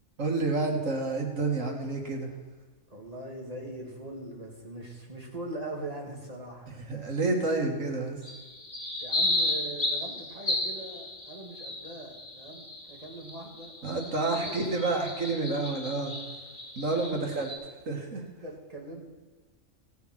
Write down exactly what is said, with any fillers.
قول لي بقى انت ايه الدنيا عامل ايه كده؟ والله زي الفل، بس مش مش فل قوي يعني الصراحة. ليه طيب كده بس؟ يا عم، دخلت في حاجة كده. أنا مش قدها، فاهم؟ أكلم واحدة. آه، انت احكي لي بقى، احكي لي من الاول. اه من اول ما دخلت. كلمت